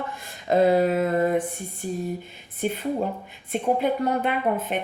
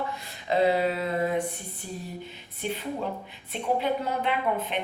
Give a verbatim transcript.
Euh, c'est fou, hein. C'est complètement dingue en fait.